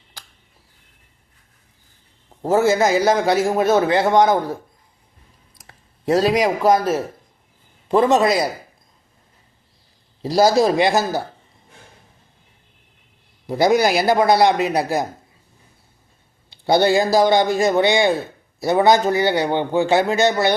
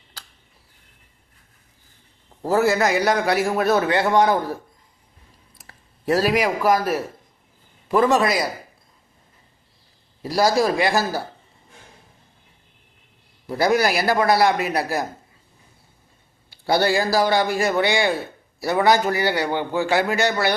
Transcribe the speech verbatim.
உலகம் என்ன எல்லாமே கலியுகங்கிறது ஒரு வேகமான ஒரு இது. எதுலையுமே உட்கார்ந்து பொறுமை கிடையாது, எல்லாத்தையும் ஒரு வேகம்தான். இப்போ தமிழ் நான் என்ன பண்ணலாம் அப்படின்னாக்க, கதை ஏந்தவரை அபிஷேகம் ஒரே இதை வேணா சொல்லி கிளம்பிட்டே